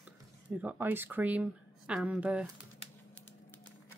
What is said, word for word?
We've got ice cream, amber,